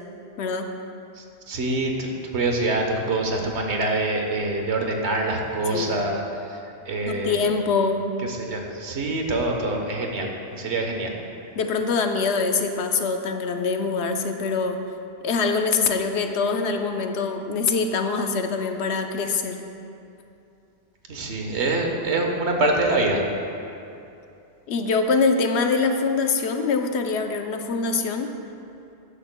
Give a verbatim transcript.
¿verdad? Sí, tu, tu curiosidad, tus cosas, tu manera de, de- de ordenar las Sí, cosas, tu eh, tiempo. qué sé yo. Sí, todo, todo. Es genial. En serio, es genial. De pronto da miedo ese paso tan grande de mudarse, pero es algo necesario que todos en algún momento necesitamos hacer también para crecer. Y sí, es, es una parte de la vida. Y yo con el tema de la fundación, me gustaría abrir una fundación